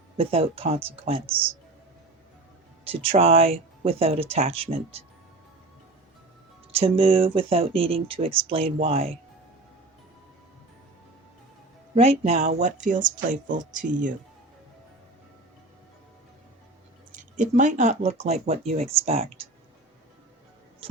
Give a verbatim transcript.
without consequence, to try without attachment, to move without needing to explain why. Right now, what feels playful to you? It might not look like what you expect.